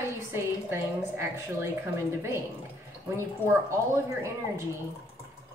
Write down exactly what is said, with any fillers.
how you say things actually come into being. When you pour all of your energy